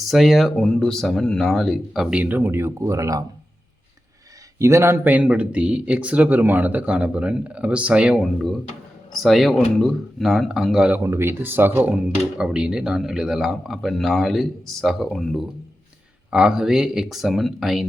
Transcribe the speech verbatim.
சய ஒன்று சமன் நாலு அப்படின்ற முடிவுக்கு வரலாம். இதை நான் பயன்படுத்தி எக்ஸ்ர பெருமானத்தை காணப்படுறேன். அப்போ சய ஒன்று சய ஒன்று நான் அங்கால கொண்டு வைத்து சக ஒன்று அப்படின்னு நான் எழுதலாம். அப்போ நாலு சக ஒன்று. ஆகவே எக்ஸ் சமன் ஐந்து.